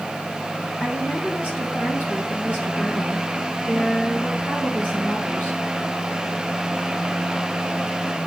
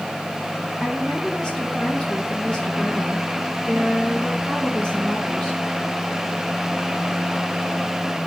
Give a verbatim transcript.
I remember Mister Farnsworth and Mister Burnham. There were probably some others.